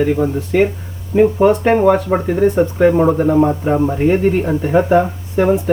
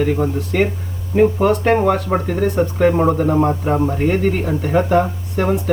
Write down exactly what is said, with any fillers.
ಒಂದು ಶೇರ್. ನೀವು first time watch ಮಾಡ್ತಿದ್ರೆ ಸಬ್ಸ್ಕ್ರೈಬ್ ಮಾಡೋದನ್ನು ಮಾತ್ರ ಮರೆಯದಿರಿ ಅಂತ ಹೇಳ್ತಾ ಸೆವೆನ್